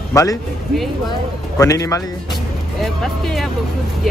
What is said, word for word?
Mali? Oui, ouais. Kwa nini Mali? Euh, parce qu'il y a beaucoup de